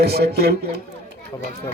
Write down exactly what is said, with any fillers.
Second.